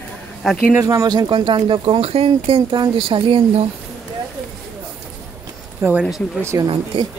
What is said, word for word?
Aquí nos vamos encontrando con gente entrando y saliendo. Pero bueno, es impresionante.